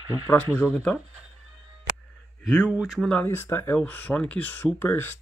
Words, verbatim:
Vamos pro próximo jogo então. E o último na lista é o Sonic Superstar.